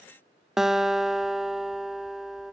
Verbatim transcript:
(no speech)